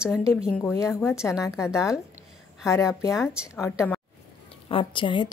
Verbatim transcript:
घंटे भिगोया हुआ चना का दाल, हरा प्याज और टमाटर। आप चाहें